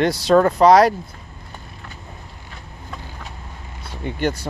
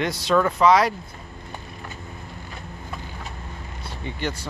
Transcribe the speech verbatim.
It is certified. So you get some